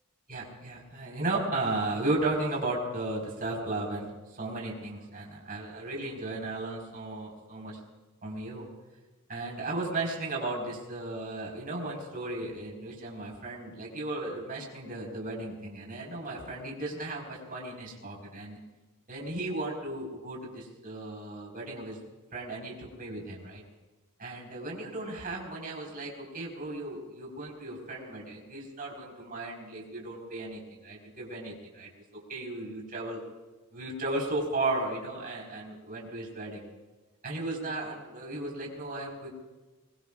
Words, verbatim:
Yeah, yeah. And you know, uh, we were talking about the, the self love and so many things, and I, I really enjoy and I learned so so much from you. And I was mentioning about this, uh, you know, one story in which uh, my friend, like you were mentioning the the wedding thing, and I know my friend he doesn't have much money in his pocket, and and he want to go to this uh, wedding of his friend, and he took me with him, right? And uh, when you don't have money, I was like, okay, bro, you you're going to your friend wedding. He's not going to mind if you don't pay anything, right? You give anything, right? It's okay. You you travel, you travel so far, you know, and, and went to his wedding. And he was not. He was like, no, I am quick.